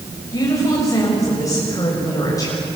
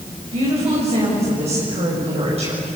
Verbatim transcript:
Beautiful examples of this occur in literature.